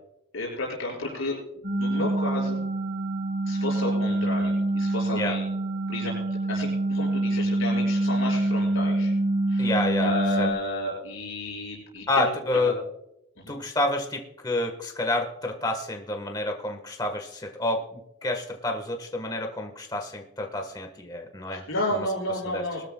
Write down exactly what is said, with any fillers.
É praticamente porque, no meu caso, se fosse ao contrário, e se fosse alguém, yeah. por exemplo, assim como tu disseste, eu tenho amigos que são mais frontais. Yeah, yeah, uh, e, e ah, tu, uh, tu gostavas tipo que, que se calhar te tratassem da maneira como gostavas de ser, ou queres tratar os outros da maneira como gostassem que tratassem a ti, é, não é? Não, não, não, não, não.